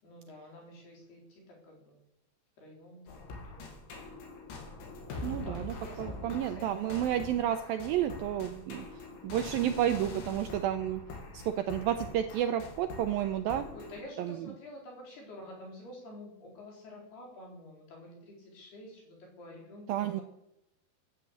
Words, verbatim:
Ну да, нам еще если идти так как бы втроем там. Ну да, ну как по, по мне, да, мы, мы один раз ходили, то больше не пойду, потому что там, сколько там, двадцать пять евро вход, по-моему, да? Ой, да я что-то Там, смотрела, там вообще дорого, там взрослому около сорока, по-моему, там или тридцать шесть, что-то такое, а ребенку да, там